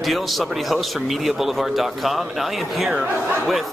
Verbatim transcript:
Deal, celebrity host from Media Boulevard dot com, and I am here with